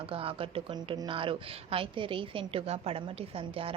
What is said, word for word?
బాగా ఆకట్టుకుంటున్నారు. అయితే రీసెంట్గా పడమటి సంధ్య